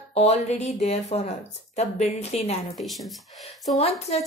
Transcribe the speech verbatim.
already there for us, the built-in annotations. So one such